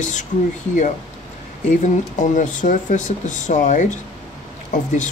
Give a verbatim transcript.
Screw here, even on the surface at the side of this